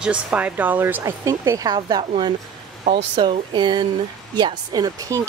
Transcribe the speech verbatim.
just five dollars. I think they have that one also in, yes, in a pink